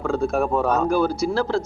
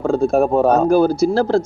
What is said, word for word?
சாப்பிட்றதுக்காக போகிறோம். அங்கே ஒரு சின்ன பிரச்சனை